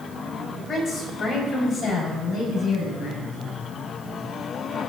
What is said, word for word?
Prince sprang from the saddle and laid his ear to the ground.